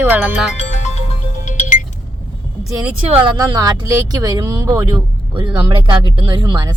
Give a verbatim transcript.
വളർന്ന ജനിച്ചു വളർന്ന നാട്ടിലേക്ക് വരുമ്പോൾ ഒരു ഒരു നമ്മുടെയൊക്കെ കിട്ടുന്ന ഒരു മനസ്സ്